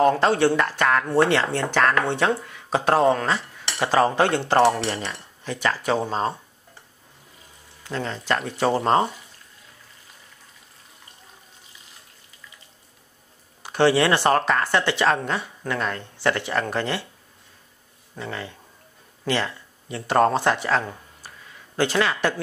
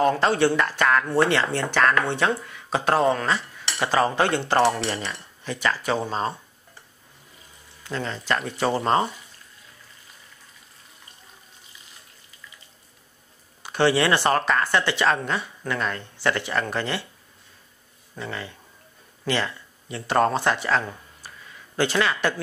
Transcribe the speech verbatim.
องเต้ายังด่าจานมวยเนี่ยเมียนจานมวยจังกระตรองนะกระตรองเต้ายังตรองเวียนเนี่ยให้จะโจนเมาส์ยังไงจะวิโจนเมาส์เคยเนี้ยนะซอลกะเสตจังนะยังไงเสตจังเคยเนี้ยยังไงเนี่ยยังตรองมาเสตจังโดยชนะตึก